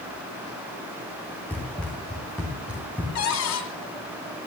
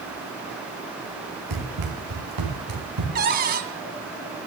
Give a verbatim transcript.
(no speech)